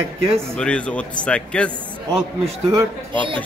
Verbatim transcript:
sakkiz bir yuz o'ttiz sakkiz oltmish to'rt oltmish